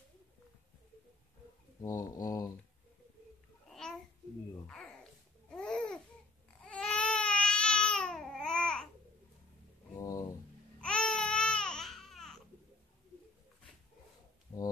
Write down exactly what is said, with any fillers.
Oh, oh. Iya. Oh.